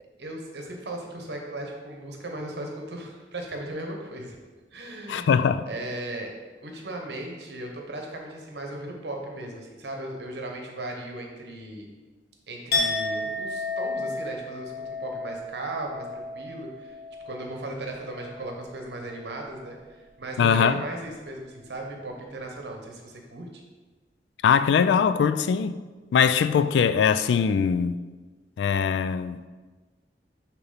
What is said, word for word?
Eu, eu sempre falo assim que eu sou eclético com música, mas eu só escuto praticamente a mesma coisa. É, ultimamente, eu tô praticamente assim, mais ouvindo pop mesmo, assim, sabe? Eu, eu geralmente vario entre, entre os tons, assim, né? Tipo, às vezes eu escuto um pop mais calmo, mais tranquilo. Tipo, quando eu vou fazer tarefa doméstica, eu coloco as coisas mais animadas, né? Mas no geral é Aham. mais isso mesmo, assim, sabe? Pop internacional. Não sei se você curte. Ah, que legal, curto sim. Mas tipo o quê? É assim. É...